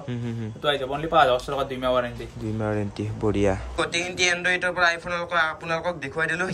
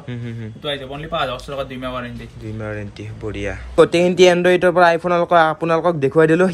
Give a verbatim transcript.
তো আই যাব অনলি পাঁচ হাজাৰ টকা দুই মাহ ওয়ারেন্টি দুই মাহ ওয়ারেন্টি বঢ়িয়া কটিং এন্ড্ৰইডৰ পৰা আইফোনলৈকে আপোনালোকক দেখুৱাই দিলো